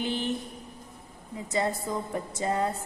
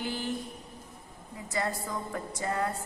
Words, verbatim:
ને ચારસો પચાસ